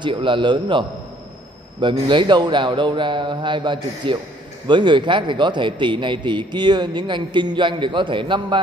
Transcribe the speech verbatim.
triệu là lớn rồi. Bởi mình lấy đâu đào đâu ra hai ba chục triệu. Với người khác thì có thể tỷ này tỷ kia, những anh kinh doanh thì có thể năm ba